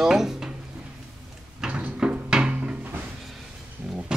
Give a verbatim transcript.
And we'll